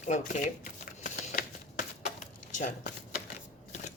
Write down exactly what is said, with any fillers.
okay चलो